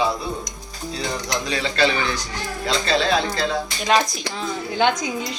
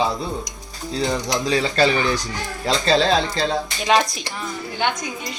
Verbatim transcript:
కాదు, ఇది అందులో ఇలక్కాయలు పడేసింది. ఇలక్కాయలే అలక్కాయలా? ఇలాచి. ఇలాచి ఇంగ్లీష్